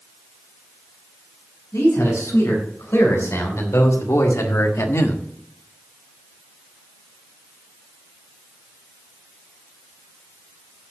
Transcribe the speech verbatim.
These had a sweeter, clearer sound than those the boys had heard at noon.